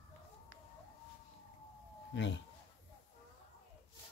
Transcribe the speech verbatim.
Nih.